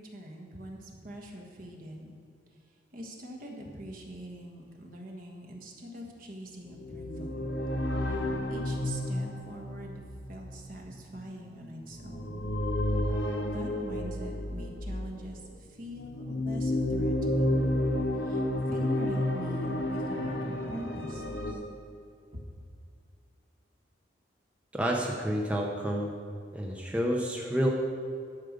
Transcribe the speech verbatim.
returned once pressure faded. I started appreciating learning instead of chasing approval. Each step forward felt satisfying on its own. That mindset made challenges feel less threatening. Failure helped me become purpose. That's a great outcome, and it shows real